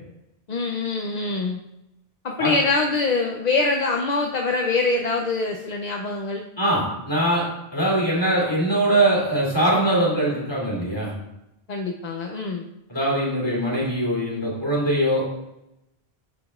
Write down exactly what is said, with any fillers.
ம், ம், ம். அப்படி அ ஏதாவது வேற எதா அம்மாவ தவிர வேற ஏதாவது சில ஞாபகங்கள்? ஆ நான் அதாவது என்ன என்னோட அ சார்ந்தவர்கள் இருக்காங்க இல்லையா? கண்டிப்பாங்க. ம். அதாவது என்னுடைய மனைவியோ, என்னோட குழந்தையோ